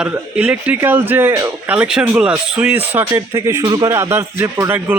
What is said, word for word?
আর electrical যে কালেকশনগুলো switch socket থেকে শুরু করে আদার্স যে প্রোডাক্টগুলো